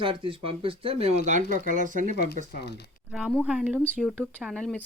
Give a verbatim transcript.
ఒకసారి తీసి పంపిస్తే మేము దాంట్లో కలర్స్ అన్ని పంపిస్తామండి. రాము హ్యాండ్లూమ్స్ యూట్యూబ్ ఛానల్ మీరు